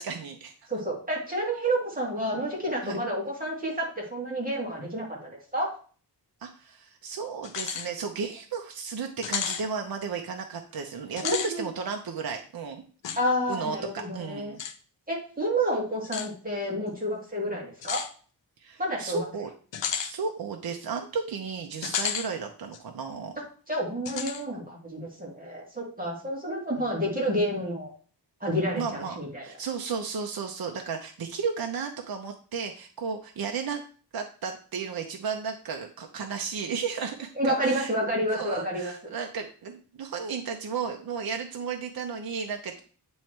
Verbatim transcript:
確かに。そうそう。え、ちなみにひろこさんはあの時期だとはい。まだお子さん小さくてそんなにゲームはできなかったですか？あ、そうですね。そう、ゲームするって感じでは、まではいかなかったです。やったとしてもトランプぐらい。うん。うああー、のとか。なるほどうん。ね。え、今お子さんってもう中学生ぐらいですか？まだ小学生。そう、そうです。あの時にじゅっさいぐらいだったのかな。あ、じゃあ同じような感じですね。そっか、そうするとまあできるゲームも限られちゃうしまあまあ、みたいな。そうそうそうそうそう。だから、できるかなとか思って、こう、やれなかったっていうのが一番なんか、か悲しい。なんか、わかります、わかります、わかそう、ります。なんか、本人たちも、もうやるつもりでいたのに、なんか、